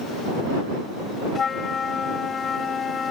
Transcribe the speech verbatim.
(no speech)